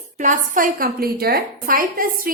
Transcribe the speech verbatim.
plus five completed. five plus three